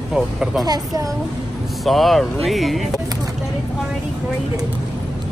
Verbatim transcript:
Oh, perdón. Queso. Sorry. That it's already grated.